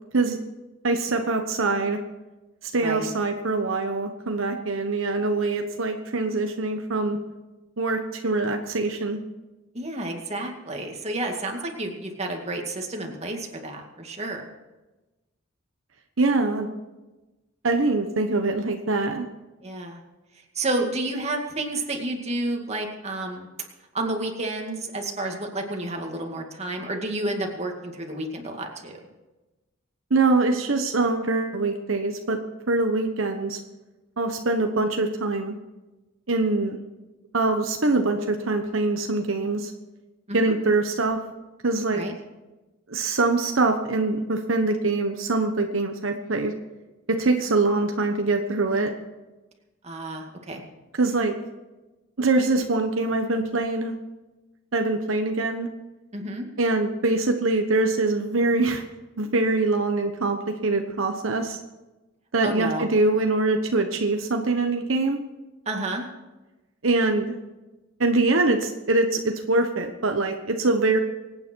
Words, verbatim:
'Cause I step outside, stay Right. outside for a while, come back in, yeah, in a way, it's like transitioning from work to relaxation. Yeah, exactly. So, yeah, it sounds like you you've got a great system in place for that, for sure. Yeah, I didn't even think of it like that. Yeah. So, do you have things that you do, like, um, on the weekends as far as what like, when you have a little more time, or do you end up working through the weekend a lot too? No, it's just, um, during the weekdays, but for the weekends, I'll spend a bunch of time in I'll spend a bunch of time playing some games, Mhm. getting through stuff, 'cause, like, Right. some stuff in within the game some of the games I've played, it takes a long time to get through it. Ah, okay. 'Cause, like, there's this one game I've been playing I've been playing again, Mhm. and basically there's this very, very long and complicated process that Oh, you have to no. do in order to achieve something in the game. Uh-huh. And in the end, it's it it's it's worth it, but, like, it's a ver